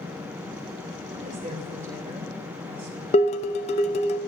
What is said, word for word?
Is there